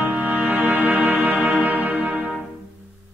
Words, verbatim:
(no speech)